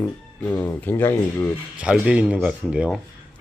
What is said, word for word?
어, 굉장히 그 잘 돼 있는 것 같은데요.